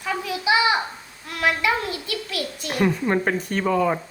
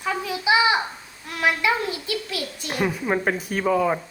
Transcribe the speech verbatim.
คอมพิวเตอร์มันต้องมีที่ปิดสิ มันเป็นคีย์บอร์ด